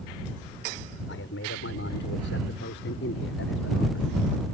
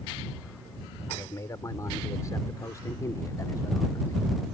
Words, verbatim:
I have made up my mind to accept a post in India that has been offered me.